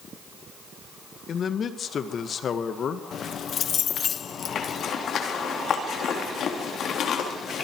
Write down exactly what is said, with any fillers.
In the midst of this, however,